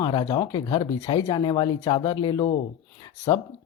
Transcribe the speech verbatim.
महाराजाओं के घर बिछाई जाने वाली चादर ले लो। सब